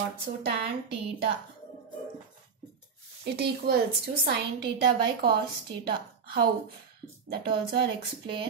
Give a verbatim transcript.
So tan theta, it equals to sin theta by cos theta. How? That also I'll explain.